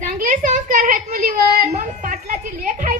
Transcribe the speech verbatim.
चांगले संस्कार आहेत मुलीवर. मग पाटलाची लेख आहे